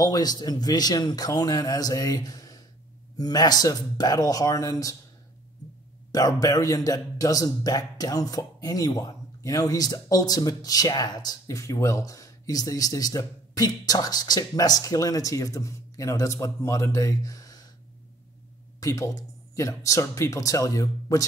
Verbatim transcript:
always envision Conan as a massive, battle-hardened barbarian that doesn't back down for anyone. You know, he's the ultimate Chad, if you will. He's the, he's the, he's the peak toxic masculinity of the, you know, that's what modern day people, you know, certain people tell you, which